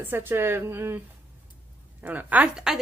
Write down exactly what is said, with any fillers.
such a, mm, I don't know. I, I